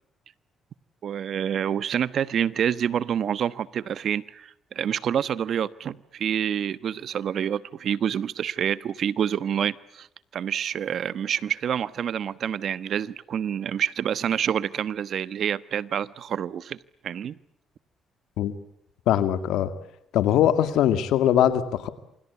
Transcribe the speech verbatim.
و- والسنة بتاعت الامتياز دي برضو معظمها بتبقى فين؟ آه، مش كلها صيدليات، في جزء صيدليات وفي جزء مستشفيات وفي جزء اونلاين. فمش آه، مش مش هتبقى معتمدة معتمدة يعني، لازم تكون، مش هتبقى سنة شغل كاملة زي اللي هي بتاعت بعد التخرج وكده، فاهمني؟ مم. فاهمك اه. طب هو اصلا الشغل بعد التخرج